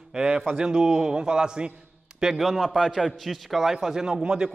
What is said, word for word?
é, fazendo, vamos falar assim, pegando uma parte artística lá e fazendo alguma decoração